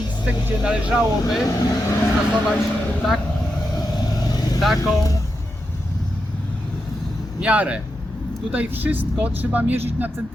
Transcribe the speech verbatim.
miejsce, gdzie należałoby stosować tak, taką miarę. Tutaj wszystko trzeba mierzyć na centymetr.